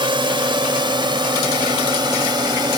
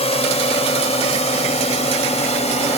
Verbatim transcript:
(no speech)